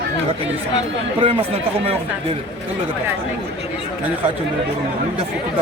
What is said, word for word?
premier match nag taxul may wax déedéet ëllëg a tax nañu xàccandoo dóorandoo ñu def ko